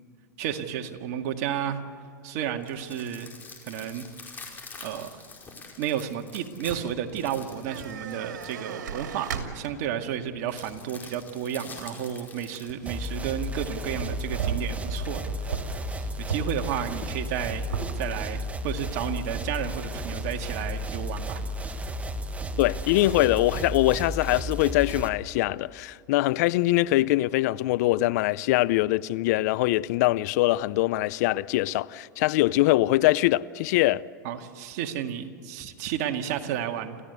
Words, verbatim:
确实确实，我们国家虽然就是可能呃没有什么地没有所谓的地大物博，但是我们的这个文化相对来说也是比较繁多、比较多样，然后美食美食跟各种各样的这个景点也不错的。有机会的话，你可以再再来，或者是找你的家人或者朋友在一起来游玩吧。对，一定会的。我下我我下次还是会再去马来西亚的。那很开心今天可以跟你分享这么多我在马来西亚旅游的经验，然后也听到你说了很多马来西亚的介绍。下次有机会我会再去的，谢谢。好，谢谢你，期待你下次来玩。